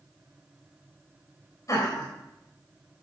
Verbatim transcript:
(no speech)